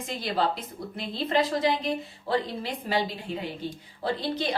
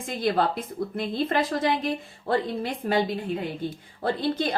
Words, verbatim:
से ये वापस उतने ही फ्रेश हो जाएंगे और इनमें स्मेल भी नहीं रहेगी और इनके